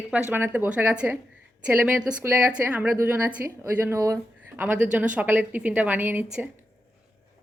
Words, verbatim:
Breakfast বানাতে বসে গেছে। ছেলে মেয়ে তো স্কুলে গেছে, আমরা দুজন আছি, ওই জন্য ও আমাদের জন্য সকালের টিফিনটা বানিয়ে নিচ্ছে।